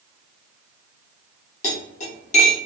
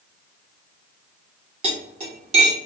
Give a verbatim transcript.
(no speech)